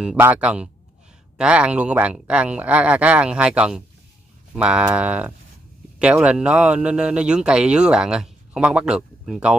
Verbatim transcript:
ba cần cá ăn luôn các bạn, cá ăn cá, cá ăn hai cần mà kéo lên nó nó nó, nó dướng cây ở dưới các bạn ơi, không bắt bắt được. Mình câu